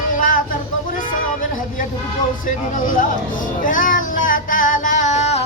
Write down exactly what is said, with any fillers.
আল্লাহ তার কবরে সওয়াবের হাদিয়াটুকু পৌঁছে দিন আল্লাহ। আল্লাহ তাআলা